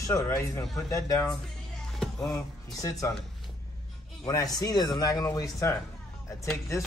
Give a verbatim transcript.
Showed, right? He's gonna put that down. Boom. He sits on it. When I see this, I'm not gonna waste time. I take this